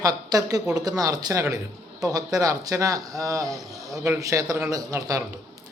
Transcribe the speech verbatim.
ഭക്തർക്ക് കൊടുക്കുന്ന അർച്ചനകളിലും ഇപ്പോൾ ഭക്തർ അർച്ചനകൾ ക്ഷേത്രങ്ങളിൽ നടത്താറുണ്ട്.